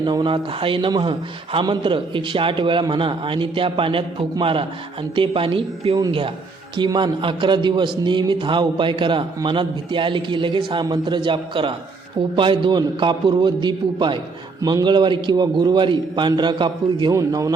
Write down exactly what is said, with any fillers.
नवनाथाय नमः हा मंत्र एकशे आठ वेळा म्हणा आणि त्या पाण्यात फूक मारा आणि ते पाणी पिऊन घ्या. किमान अकरा दिवस नियमित हा उपाय करा. मनात भीती आली की लगेच हा मंत्र जाप करा. उपाय दोन, कापूर व दीप उपाय. मंगळवारी किंवा गुरुवारी पांढरा कापूर घेऊन नवनाथ